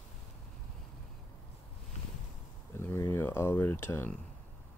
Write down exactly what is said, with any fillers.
And then we're going to go all the way to ten.